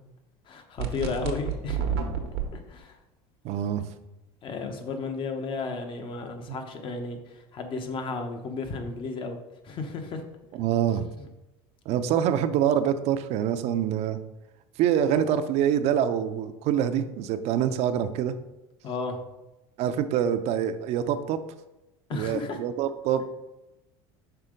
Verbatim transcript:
خطيرة أوي. اه آه، سوبرمان دي أغنية يعني ما أنصحكش يعني حد يسمعها ويكون بيفهم إنجليزي أوي. اه انا بصراحه بحب العربي اكتر، يعني مثلا آه، في اغاني تعرف اللي هي ايه دلع وكلها دي زي بتاع نانسي عجرم كده. اه. عارف انت بتاع يا طبطب، يا يا طبطب.